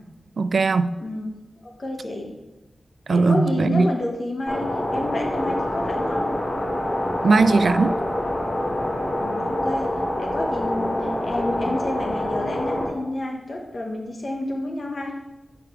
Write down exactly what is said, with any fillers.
Ok không? Ừm, ok chị. Được Vậy rồi, có gì vậy nếu đi. mà được thì mai em rảnh thì mai chị có rảnh không? Mai chị rảnh. Ok, vậy có gì em em xem lại ngày giờ để em nhắn tin nha, chốt rồi mình đi xem chung với nhau ha.